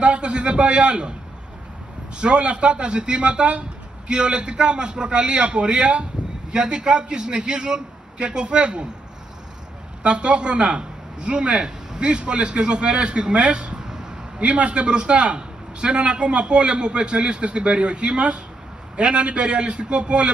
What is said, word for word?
Η κατάσταση δεν πάει άλλο. Σε όλα αυτά τα ζητήματα κυριολεκτικά μας προκαλεί απορία, γιατί κάποιοι συνεχίζουν και κοφεύουν. Ταυτόχρονα ζούμε δύσκολες και ζωφερές στιγμές. Είμαστε μπροστά σε έναν ακόμα πόλεμο που εξελίσσεται στην περιοχή μας, έναν υπεριαλιστικό πόλεμο